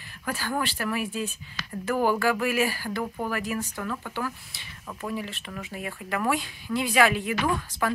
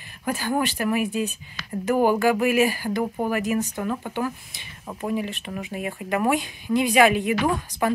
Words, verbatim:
потому что мы здесь долго были, до пол одиннадцатого, но потом поняли, что нужно ехать домой. Не взяли еду, спонтанно.